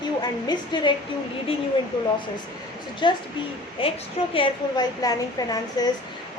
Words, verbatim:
you and misdirect you, leading you into losses. So just be extra careful while planning finances.